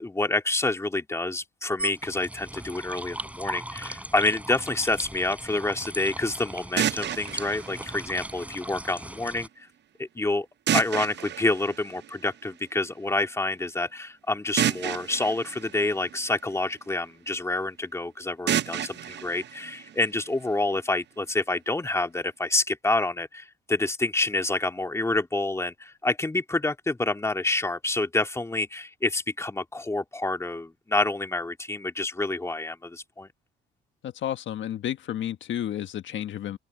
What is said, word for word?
what exercise really does for me, 'cause I tend to do it early in the morning, I mean, it definitely sets me up for the rest of the day 'cause the momentum things, right? Like, for example, if you work out in the morning, it you'll ironically be a little bit more productive because what I find is that I'm just more solid for the day, like, psychologically, I'm just raring to go 'cause I've already done something great, and just overall, if I let's say if I don't have that, if I skip out on it, the distinction is, like, I'm more irritable and I can be productive, but I'm not as sharp, so definitely it's become a core part of not only my routine, but just really who I am at this point. That's awesome, and big for me too is the change of